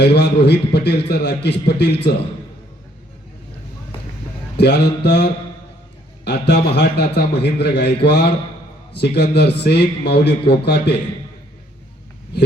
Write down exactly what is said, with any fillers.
पैलवान रोहित पटेलचं, राकेश पटेलचं, त्यानंतर आता महाटाचा महेंद्र गायकवाड, सिकंदर शेख, माऊली कोकाटे